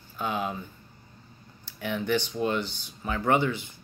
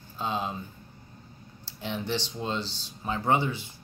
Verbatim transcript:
Um, and this was my brother's